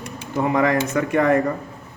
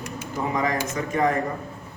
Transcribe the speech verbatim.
तो हमारा आंसर क्या आएगा?